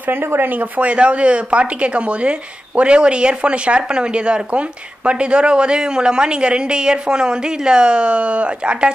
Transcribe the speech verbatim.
Friend கூட நீங்கள் ஃபோ ஏதாவது பாட்டு கேட்கும்போது ஒரே ஒரு இயர்ஃபோனை ஷேர் பண்ண வேண்டியதாக இருக்கும். பட் இதோட உதவி மூலமாக நீங்கள் ரெண்டு இயர்ஃபோனை வந்து இதில் அட்டாச்